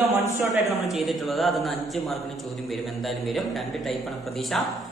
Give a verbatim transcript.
One shot ആയിട്ട് നമ്മൾ ചെയ്തിട്ടുള്ളത്. അതൊന്ന് അഞ്ച് മാർക്കിന് ചോദ്യം വരും, എന്തായാലും വരും. രണ്ട് ടൈപ്പാണ് പ്രതീക്ഷ.